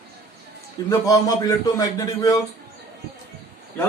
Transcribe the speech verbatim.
in the form of electromagnetic waves.